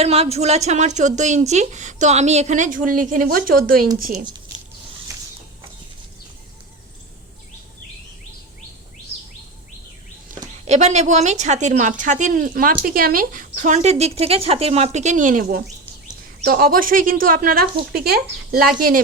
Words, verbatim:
মাপ ঝুল আছে আমার চোদ্দো ইঞ্চি, তো আমি এখানে ঝুল লিখে নেব চোদ্দো ইঞ্চি। এবার নেব আমি ছাতির মাপ। ছাতির মাপটিকে আমি ফ্রন্টের দিক থেকে ছাতির মাপটিকে নিয়ে নেব। তো অবশ্যই কিন্তু আপনারা হুকটিকে লাগিয়ে নেবেন।